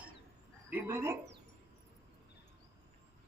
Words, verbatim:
Deep breathing.